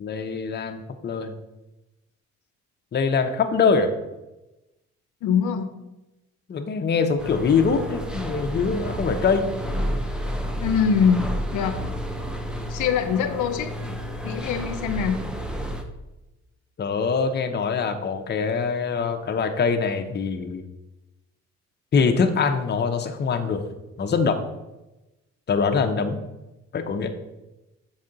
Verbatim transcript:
Lây lan khắp nơi. Lây lan khắp nơi à? Đúng rồi. Nghe, nghe giống kiểu virus, virus không phải cây. Ừ, được. Suy luận rất logic. Nghĩ thêm đi xem nào. Tớ nghe nói là có cái cái loài cây này thì thì thức ăn nó nó sẽ không ăn được, nó rất độc. Tớ đoán là nấm, phải có nghĩa.